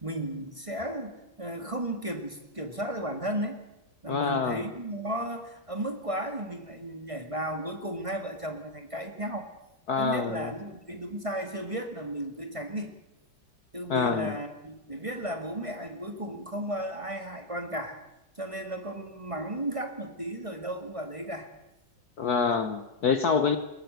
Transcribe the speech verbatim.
mình sẽ không kiểm kiểm soát được bản thân đấy. Mình thấy nó ấm mức quá thì mình lại nhảy vào, cuối cùng hai vợ chồng thành cãi nhau. Cho nên là cái đúng sai chưa biết là mình cứ tránh đi. Tự vì là để biết là bố mẹ cuối cùng không ai hại con cả, cho nên nó có mắng gắt một tí rồi đâu cũng vào đấy cả. Vâng, đấy sau cái